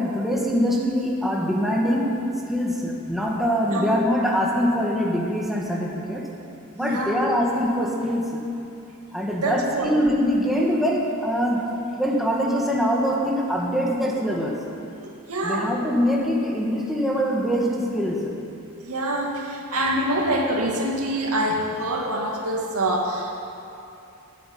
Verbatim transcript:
Today's industry are demanding skills, not uh, they are not asking for any degrees and certificates, but they are asking for skills, and that skill will be gained when uh, when colleges and all those things update their syllabus. Yeah. They have to make it industry level based skills. Yeah, and you know, like recently I heard one of this uh,